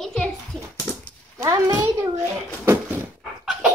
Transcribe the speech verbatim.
Interesting. I made it.